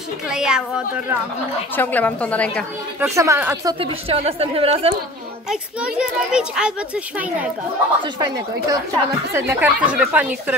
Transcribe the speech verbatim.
Przyklejało do rąk. Ciągle mam to na rękach. Roxana, a co ty byś chciała następnym razem? Eksplozję robić albo coś fajnego. Coś fajnego. I to trzeba napisać na kartce, żeby pani, która